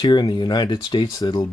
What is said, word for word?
here in the United States that'll